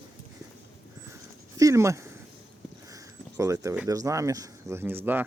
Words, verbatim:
фільми, коли ти вийдеш заміж, з гнізда.